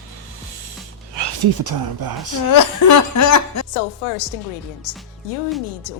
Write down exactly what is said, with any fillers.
FIFA time, guys. So first ingredients, you need